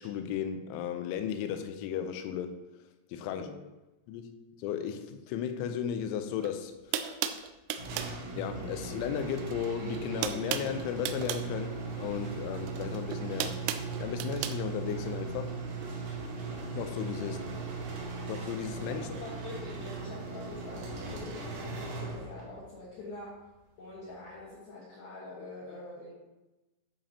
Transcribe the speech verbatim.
Schule gehen, ähm, lernen die hier das Richtige auf der Schule? Die fragen schon. So, ich, für mich persönlich ist das so, dass ja, es Länder gibt, wo die Kinder mehr lernen können, besser lernen können und ähm, vielleicht noch ein bisschen mehr, ja, ein bisschen menschlicher unterwegs sind einfach. Noch so dieses, noch so dieses Menschen. Zwei Kinder und der eine ist halt gerade